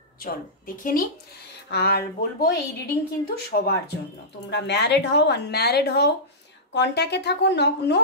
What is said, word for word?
চলো দেখে নি। আর বলবো এই রিডিং কিন্তু সবার জন্য, তোমরা ম্যারিড হও, আনম্যারিড হও, কন্ট্যাক্টে থাকো, নো